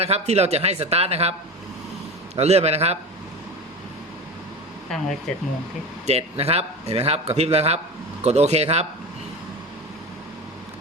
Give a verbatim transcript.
นะครับที่เราจะให้สตาร์ทนะครับเราเลื่อนไปนะครับตั้งไว้เจ็ดโมงที่เจ็ดนะครับเห็นไหมครับกระพริบแล้วครับกดโอเคครับ